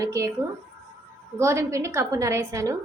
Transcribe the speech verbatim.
Cake గోధుమ పిండి కప్పున్నర వేసాను.